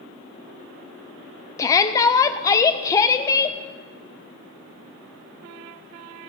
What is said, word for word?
Ten dollars? Are you kidding me?